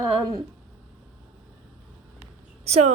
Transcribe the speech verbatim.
Um, so